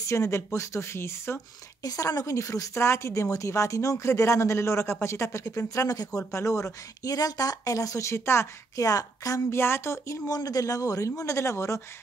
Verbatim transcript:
del posto fisso e saranno quindi frustrati, demotivati, non crederanno nelle loro capacità perché penseranno che è colpa loro. In realtà è la società che ha cambiato il mondo del lavoro. Il mondo del lavoro